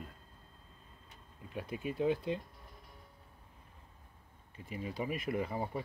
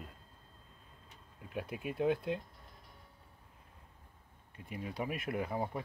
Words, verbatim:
el plastiquito este que tiene el tornillo, lo dejamos puesto.